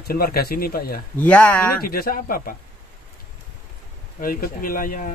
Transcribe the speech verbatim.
Warga sini Pak ya? Iya. Ini di desa apa Pak? Ikut desa. Wilayah